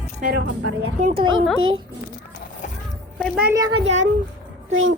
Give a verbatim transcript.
Meron kang barya. Yung twenty. Uh-huh. May barya ka dyan. twenty.